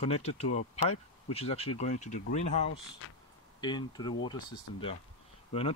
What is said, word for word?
connected to a pipe which is actually going to the greenhouse into the water system there. We're not